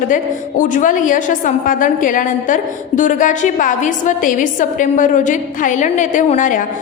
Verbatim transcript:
स्पर्धेत उज्ज्वल यश संपादन केल्यानंतर दुर्गाची बावीस व तेवीस सप्टेंबर रोजी थायलंड येथे होणाऱ्या